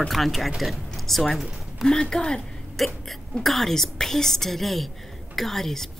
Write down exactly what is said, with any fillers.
contracted. So I, my God, the, God is pissed today. God is